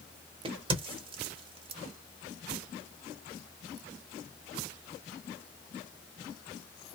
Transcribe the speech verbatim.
(no speech)